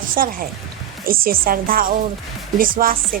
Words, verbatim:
अवसर है। इससे श्रद्धा और विश्वास से